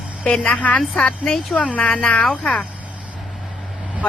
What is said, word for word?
เป็นอาหารสัตว์ในช่วงหน้าหนาวค่ะ